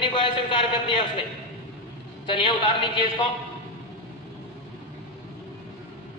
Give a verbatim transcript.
को स्वीकार कर दिया उसने। चलिए उतार लीजिए इसको।